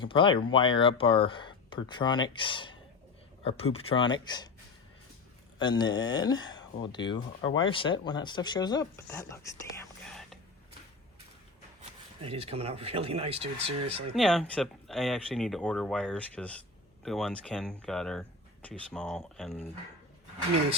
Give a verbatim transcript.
can probably wire up our Pertronics, our Poopatronics, and then we'll do our wire set when that stuff shows up. But that looks damn good. It is coming out really nice, dude, seriously. Yeah, except I actually need to order wires because the ones Ken got are too small and... Meaning